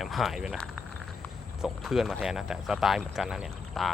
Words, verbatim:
หายไปนะส่งเพื่อนมาแทนนะแต่สไตล์เหมือนกันนะเนี่ยตา